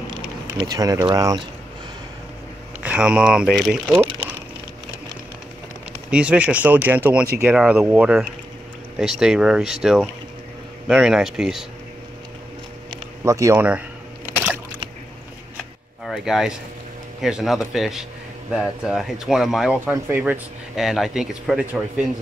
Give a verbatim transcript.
Let me turn it around. Come on, baby. Oh. These fish are so gentle once you get out of the water. They stay very still. Very nice piece. Lucky owner. Alright guys, here's another fish that uh, it's one of my all-time favorites, and I think it's predatory fins.